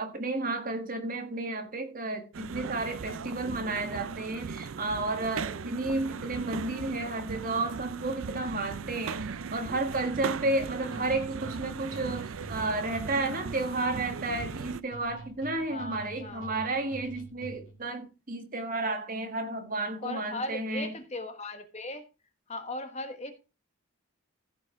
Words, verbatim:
अपने यहाँ कल्चर में अपने यहाँ पे कितने सारे फेस्टिवल मनाए जाते हैं और इतनी इतने मंदिर है हर जगह और सब लोग इतना मानते हैं और हर कल्चर पे मतलब हर एक कुछ में कुछ रहता है ना, त्योहार रहता है। तीज त्योहार कितना है हमारा, एक हमारा ही है जिसमें इतना तीज त्योहार आते हैं, हर भगवान को और हर मानते हैं। एक त्योहार पे, हाँ, और हर एक